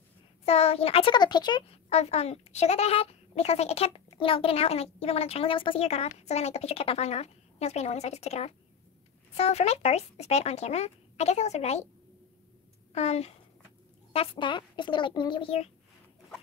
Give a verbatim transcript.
So, you know, I took up a picture of um, sugar that I had because, like, it kept, you know, getting out, and, like, even one of the triangles I was supposed to hear got off. So then, like, the picture kept on falling off. And it was pretty annoying, so I just took it off. So for my first spread on camera, I guess it was right. Um, that's that. There's a little, like, Mindy over here.